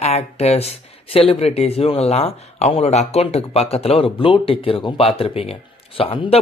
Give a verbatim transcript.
Actors, celebrities இவங்கெல்லாம் அவங்களோட அக்கௌண்ட்டுக்கு பக்கத்தில் ஒரு ப்ளூ டிக் இருக்கும், பார்த்துருப்பீங்க. ஸோ அந்த